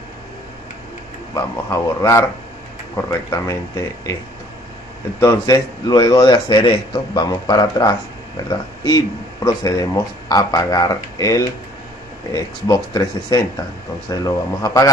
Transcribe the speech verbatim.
Vamos a borrar correctamente esto. Entonces, luego de hacer esto, vamos para atrás, ¿verdad? Y procedemos a apagar el Xbox trescientos sesenta. Entonces lo vamos a apagar.